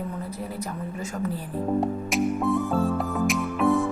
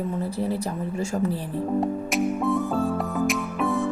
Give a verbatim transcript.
মনে হচ্ছে যেন চামচগুলো সব নিয়ে নিই।